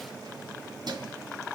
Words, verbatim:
(no speech)